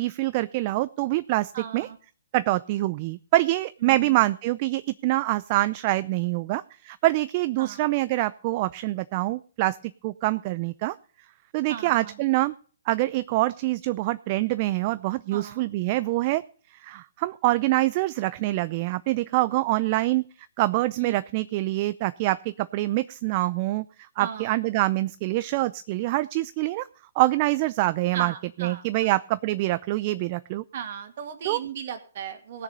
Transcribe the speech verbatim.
Refill करके लाओ तो भी प्लास्टिक में हाँ। कटौती होगी। पर ये मैं भी हुँ। मानती हूँ कि ये इतना आसान शायद नहीं होगा। पर देखिए एक हाँ। दूसरा मैं अगर आपको ऑप्शन बताऊँ प्लास्टिक को कम करने का, तो देखिए हाँ, हाँ। आजकल ना अगर एक और चीज़ जो बहुत ट्रेंड में है और बहुत यूज़फुल हाँ। भी है वो है हम ऑर्गेनाइज़र्स रखने लगे हैं। आपने देखा होगा ऑनलाइन कबर्ड्स में रखने के लिए ताकि आपके कपड़े मिक्स ना हों, आपके हाँ। अंडरगारमेंट्स के लिए, शर्ट्स के लिए, हर चीज़ के लिए ना ऑर्गेनाइज़र्स आ गए हैं हाँ, मार्केट में हाँ, कि भई हाँ। आप कपड़े भी रख लो, ये भी रख लो। हाँ, तो वो तो क्लीन भी लगता है, वो